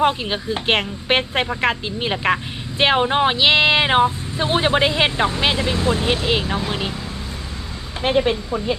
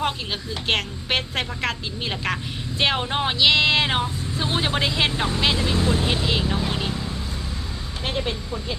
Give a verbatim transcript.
พ่อกินก็คือแกงเป็ดใส่ผักกาดตินมีละกะแจ่วหน่อแย่เนาะซึ่งอู้จะไม่ได้เฮ็ดดอกแม่จะเป็นคนเฮ็ดเองเนาะมื้อนี้แม่จะเป็นคนเฮ็ด